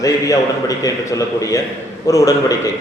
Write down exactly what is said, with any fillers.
ஹுதைபியா உடன்படிக்கை என்று சொல்லக்கூடிய ஒரு உடன்படிக்கை.